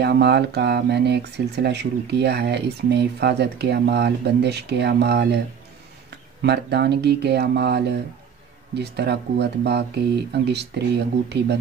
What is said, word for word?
अमाल का मैंने एक सिलसिला शुरू किया है। इसमें हिफाजत के अमाल, बंदिश के अमाल, मर्दानगी के अमाल, जिस तरह कुव्वत बाकी, अंगिश्तरी, अंगूठी